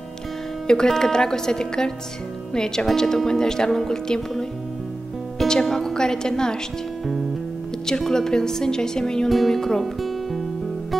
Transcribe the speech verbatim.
Eu cred că dragostea de cărți nu e ceva ce dobândești de-a lungul timpului. E ceva cu care te naști. Îți circulă prin sânge asemenea unui microb.